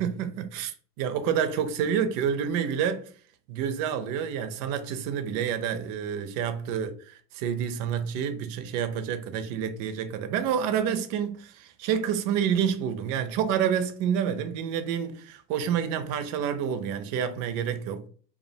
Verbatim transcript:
Ya o kadar çok seviyor ki öldürmeyi bile göze alıyor. Yani sanatçısını bile ya da e, şey yaptığı sevdiği sanatçıyı bir şey yapacak kadar, jiletleyecek kadar. Ben o arabeskin şey kısmını ilginç buldum. Yani çok arabesk dinlemedim. Dinlediğim hoşuma giden parçalar da oldu. Yani şey yapmaya gerek yok.